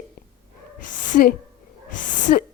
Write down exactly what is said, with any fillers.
S, S.